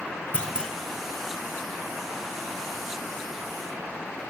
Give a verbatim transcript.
(no speech)